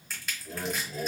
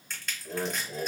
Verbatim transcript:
Okay.